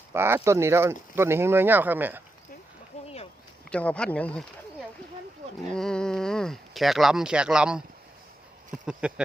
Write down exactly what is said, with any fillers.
ป้าต้นนี้แล้วต้นนี้เฮงหน่วยเงาครับแม่จังหวะพันยังอืมแขกลำแขกลำ